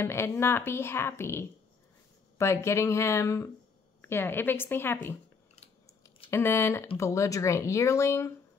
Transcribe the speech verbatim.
and not be happy. But getting him, yeah, it makes me happy. And then belligerent yearling.